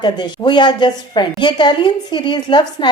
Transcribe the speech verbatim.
Dish. We are just friends. The Italian series Love Snatchers